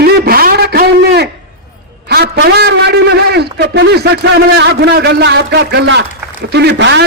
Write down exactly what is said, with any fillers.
मी भाडा खाऊन नाही, हा पवारवाडीमध्ये पोलीस कक्षामध्ये हा गुन्हा घडला, अपघात घडला, तुम्ही बाहेर